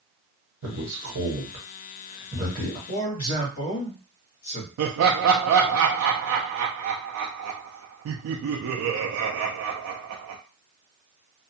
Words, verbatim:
It was cold. And that the, for example, so